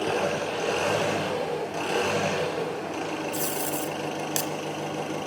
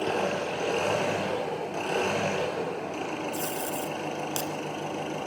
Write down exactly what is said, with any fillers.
(no speech)